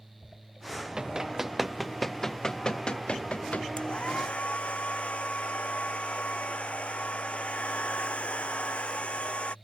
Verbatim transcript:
(no speech)